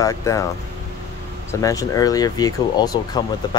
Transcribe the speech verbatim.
back down. As I mentioned earlier, vehicle also come with the